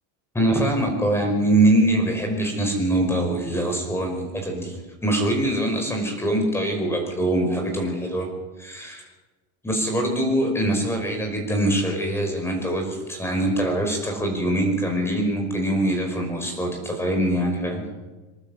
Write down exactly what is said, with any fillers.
انا فاهمك اه، يعني مين مين ما بيحبش ناس النوبة والاسوان والحتت دي مشهورين من زمان اصلا بشكلهم الطيب وباكلهم وحاجتهم الحلوة. بس برضو المسافة بعيدة جدا من الشرقية زي ما انت قلت، يعني انت لو عرفت تاخد يومين كاملين ممكن يوم يلف في المواصلات، انت فاهمني يعني فاهم.